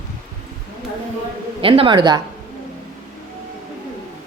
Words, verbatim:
ಎಂತ ಮಾಡುದಾ?